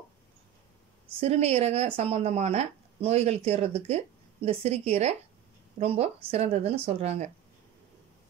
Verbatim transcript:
சிறுநீரக சம்பந்தமான நோய்கள் தீர்றதுக்கு இந்த சிறுகீரை ரொம்ப சிறந்ததுன்னு சொல்கிறாங்க.